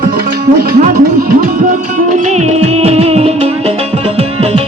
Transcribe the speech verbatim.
সাধু সঙ্গ তুলে